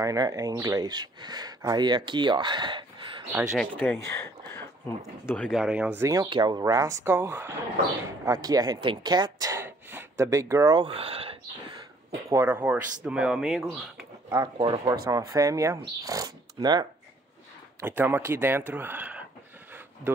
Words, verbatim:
né, é em inglês. Aí aqui, ó, a gente tem um dos garanhãozinhos, que é o Rascal. Aqui a gente tem Cat, The Big Girl, o Quarter Horse do meu amigo. A Quarter Horse é uma fêmea, né? E estamos aqui dentro